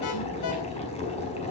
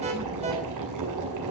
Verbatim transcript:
(no speech)